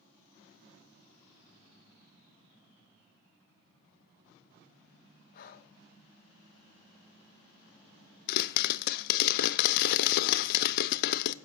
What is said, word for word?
(no speech)